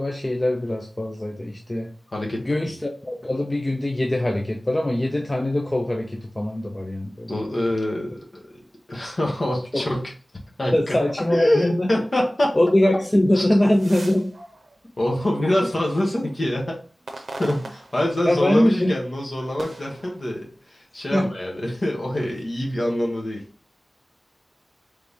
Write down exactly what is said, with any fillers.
Ama şeyler biraz fazlaydı işte. Hareket. Göğüsle alakalı bir günde yedi hareket var ama yedi tane de kol hareketi falan da var yani. Böyle. O, e... çok, çok saçma oldu. O reaksiyondan anladım. Oğlum biraz fazla sanki ya. Hayır sen zorlamışsın kendini, o zorlamak zaten de şey ama yani o iyi bir anlamda değil.